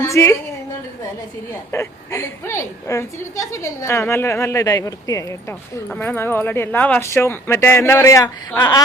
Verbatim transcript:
ആ നല്ല നല്ല ഇതായി വൃത്തിയായി കേട്ടോ. നമ്മുടെ നഖം ഓൾറെഡി എല്ലാ വർഷവും മറ്റേ എന്താ പറയാ